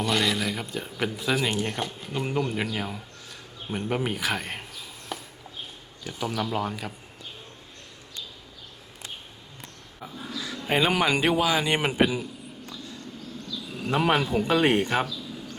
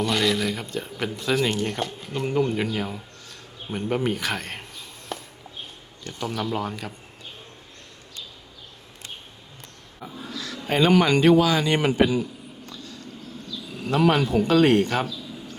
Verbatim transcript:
มาเลยเลยครับจะเป็นเส้นอย่างนี้ครับนุ่มๆเหนียวๆเหมือนบะหมี่ไข่จะต้มน้ำร้อนครับไอ้น้ำมันที่ว่านี่มันเป็นน้ำมันผงกะหรี่ครับ